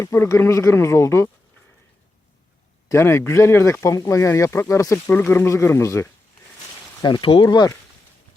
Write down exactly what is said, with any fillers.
Böyle kırmızı kırmızı oldu. Yani güzel yerdeki pamukla yani yaprakları sırf böyle kırmızı kırmızı. Yani tohur var.